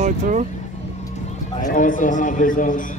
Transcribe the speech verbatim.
I also have this on